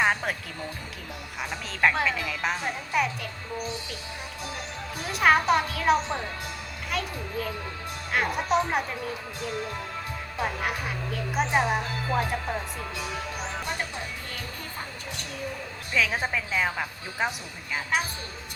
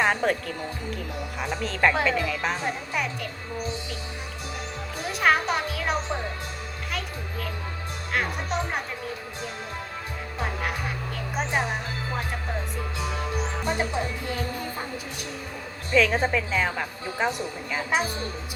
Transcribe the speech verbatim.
ร้านเปิดกี่โมงถึงกี่โมงคะแล้วมีแบ่งเป็นยังไงบ้างเปิดตั้งแต่เจ็ดโมงปิดห้าทุ่มมื้อเช้าตอนนี้เราเปิดให้ถึงเย็นอ่ะข้าวต้มเราจะมีถึงเย็นเลยก่อนอาหารเย็นก็จะครัวจะเปิดสี่โมงเย็นก็จะเปิดเพลงให้ฟังชิวๆเพลงก็จะเป็นแนวแบบยุคเก้าสิบเหมือนกันเก้าสิบ